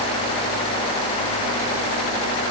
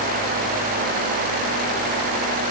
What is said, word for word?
(no speech)